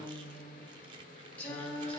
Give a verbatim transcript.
(no speech)